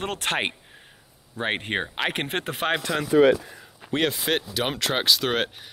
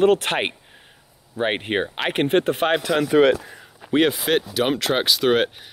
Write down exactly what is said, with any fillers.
little tight right here. I can fit the five ton through it. We have fit dump trucks through it.